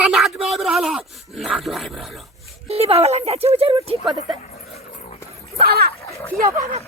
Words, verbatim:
आता नाक में आब रहल नाक में आब रहल ली बाबा लंगा छै उजर ठीक कर देते बाबा किया बाबा